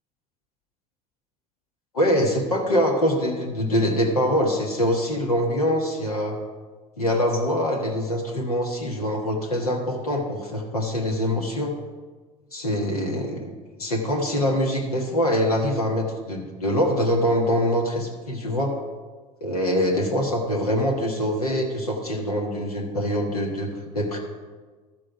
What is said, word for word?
Ouais, c'est pas que à cause des, des, des- des paroles, c'est c'est aussi l'ambiance, il y a, il y a la voix, les, les instruments aussi jouent un rôle très important pour faire passer les émotions. C'est, c'est comme si la musique, des fois, elle arrive à mettre de, de l'ordre dans, dans notre esprit, tu vois. Et des fois, ça peut vraiment te sauver, te sortir dans- d'une d'une période de, de dépression.